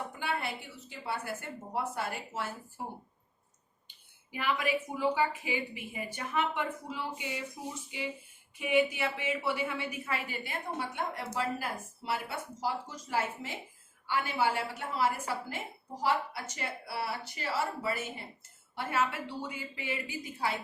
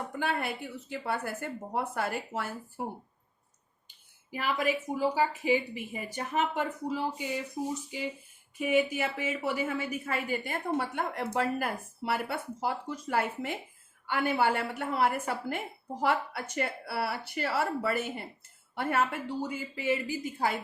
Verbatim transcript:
सपना है कि उसके पास ऐसे बहुत सारे कॉइन्स हों। यहाँ पर एक फूलों का खेत भी है, जहाँ पर फूलों के, फ्रूट्स के खेत या पेड़ पौधे हमें दिखाई देते हैं तो मतलब एबंडेंस, हमारे पास बहुत कुछ लाइफ में आने वाला है, मतलब हमारे सपने बहुत अच्छे अच्छे और बड़े हैं। और यहाँ पे दूर ये पेड़ भी दिखाई